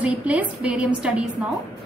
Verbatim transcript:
replaced barium studies now.